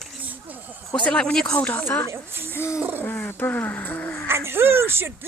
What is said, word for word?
What's it like when you're cold, Arthur? Brr, brr. And who should